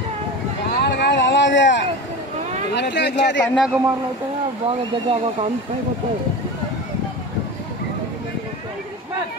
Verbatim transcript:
అలాగే కన్యాకుమారిలో అయితే బాగా దగ్గర ఒక అంత